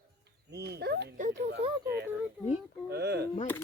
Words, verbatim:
นี่นี่นี่เออไม่